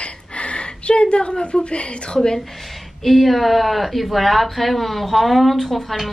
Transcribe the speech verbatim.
J'adore ma poupée, elle est trop belle. Et, euh, et voilà, après on rentre, on fera le